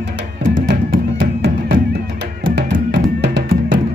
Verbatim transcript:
(no speech)